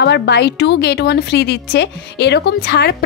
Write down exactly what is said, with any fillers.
আবার by to get one free দিচ্ছে, এরকম ছাড়